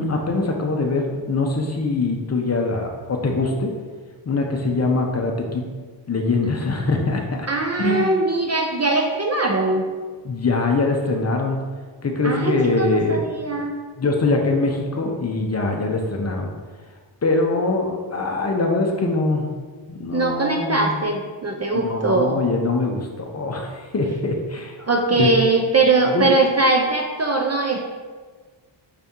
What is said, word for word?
Apenas acabo de ver, no sé si tú ya la, o te guste, una que se llama Karate Kid Leyendas. Ah, mira, ya la estrenaron. Ya, ya la estrenaron. ¿Qué crees? Ay, que chico, no sabía. Yo estoy acá en México y ya, ya la estrenaron. Pero, ay, la verdad es que no. No, no conectaste, no te gustó. No, oye, no me gustó. Ok, pero, pero está este actor, ¿no?